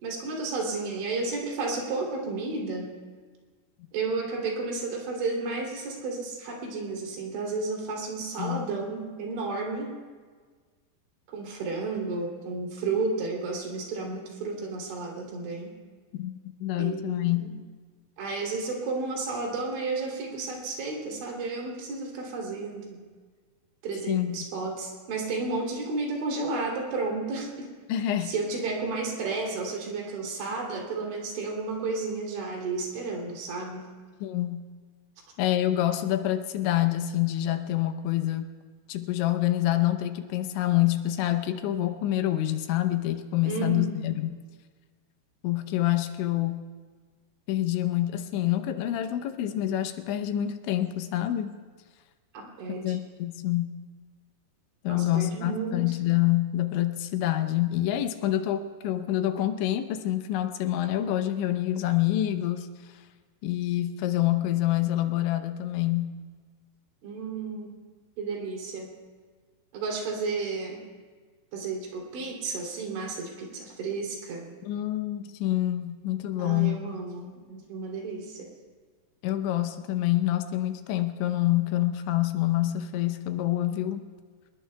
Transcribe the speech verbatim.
Mas como eu tô sozinha e aí eu sempre faço pouca comida, eu acabei começando a fazer mais essas coisas rapidinhas, assim. Então, às vezes, eu faço um saladão enorme com frango, com fruta. Eu gosto de misturar muito fruta na salada também. Adoro também. E aí, às vezes, eu como uma saladona e eu já fico satisfeita, sabe? Aí eu não preciso ficar fazendo trezentos Sim. potes. Mas tem um monte de comida congelada, pronta. Se eu tiver com mais pressa ou se eu tiver cansada, pelo menos tem alguma coisinha já ali esperando, sabe? Sim. É, eu gosto da praticidade, assim, de já ter uma coisa, tipo, já organizada, não ter que pensar muito, tipo assim, ah, o que que eu vou comer hoje, sabe? Ter que começar do Uhum. zero. Porque eu acho que eu perdi muito, assim, nunca, na verdade nunca fiz, mas eu acho que perde muito tempo, sabe? Ah, perde. Fazer isso. Então eu Nossa, gosto perde muito. bastante da, da praticidade. E é isso, quando eu tô, que eu- quando eu tô com tempo, assim, no final de semana, eu gosto de reunir os amigos e fazer uma coisa mais elaborada também. Hum, que delícia. Eu gosto de fazer, fazer tipo pizza, assim, massa de pizza fresca. Hum, sim, muito Ah, bom. eu amo. É uma delícia. Eu gosto também. Nossa, tem muito tempo que eu não, que eu não faço uma massa fresca boa, viu?